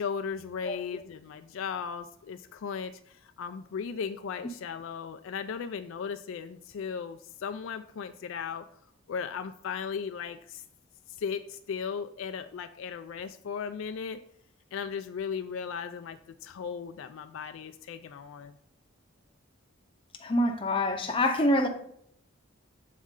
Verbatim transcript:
shoulders raised and my jaws is clenched. I'm breathing quite shallow, and I don't even notice it until someone points it out, where I'm finally like s- sit still at a like at a rest for a minute, and I'm just really realizing like the toll that my body is taking on. Oh my gosh, I can relate.